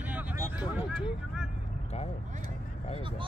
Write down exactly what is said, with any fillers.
Go. Kaya. Kaya ba?